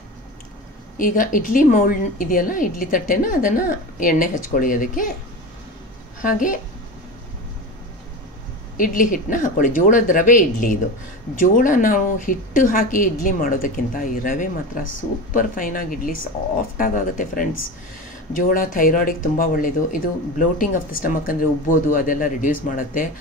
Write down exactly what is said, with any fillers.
ಈಗ ಇಡ್ಲಿ ಮೌಲ್ಡ್ ಇದೆಯಲ್ಲ, ಇಡ್ಲಿ ತಟ್ಟೆನ ಅದನ್ನು ಎಣ್ಣೆ ಹಚ್ಕೊಳ್ಳಿ ಅದಕ್ಕೆ. ಹಾಗೆ ಇಡ್ಲಿ ಹಿಟ್ಟನ್ನ ಹಾಕ್ಕೊಳ್ಳಿ. ಜೋಳದ ರವೆ ಇಡ್ಲಿ ಇದು. ಜೋಳ ನಾವು ಹಿಟ್ಟು ಹಾಕಿ ಇಡ್ಲಿ ಮಾಡೋದಕ್ಕಿಂತ ಈ ರವೆ ಮಾತ್ರ ಸೂಪರ್ ಫೈನಾಗಿ ಇಡ್ಲಿ ಸಾಫ್ಟಾಗಿ ಆಗುತ್ತೆ ಫ್ರೆಂಡ್ಸ್. ಜೋಳ ಥೈರಾಯ್ಡಿಗೆ ತುಂಬ ಒಳ್ಳೆಯದು. ಇದು ಬ್ಲೋಟಿಂಗ್ ಆಫ್ ದ ಸ್ಟಮಕ್ ಅಂದರೆ ಉಬ್ಬೋದು ಅದೆಲ್ಲ ರಿಡ್ಯೂಸ್ ಮಾಡುತ್ತೆ.